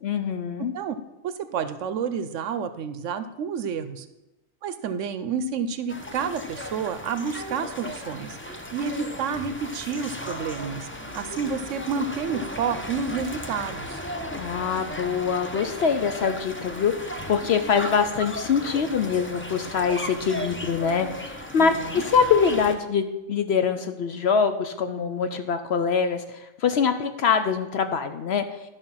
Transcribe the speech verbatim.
Uhum. Então, você pode valorizar o aprendizado com os erros, mas também incentive cada pessoa a buscar soluções e evitar repetir os problemas. Assim você mantém o foco nos resultados. Ah, boa. Gostei dessa dica, viu? Porque faz bastante sentido mesmo buscar esse equilíbrio, né? Mas e se a habilidade de liderança dos jogos, como motivar colegas, fossem aplicadas no trabalho, né?